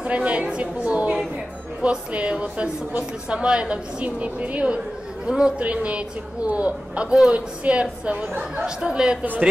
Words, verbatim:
Сохранять тепло после, вот, после Самайна в зимний период, внутреннее тепло, огонь, сердце. Вот, что для этого?